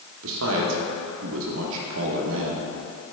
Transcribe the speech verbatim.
Besides, he was a much taller man.